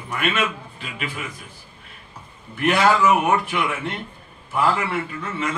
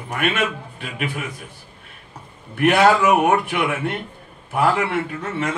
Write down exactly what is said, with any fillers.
Minor differences. బీహార్లో vote చోర్ అని పార్లమెంటును నెల